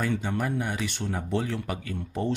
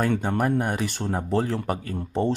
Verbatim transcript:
Find naman na reasonable yung pag-impose